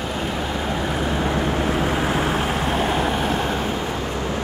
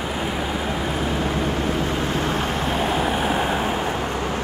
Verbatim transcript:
(no speech)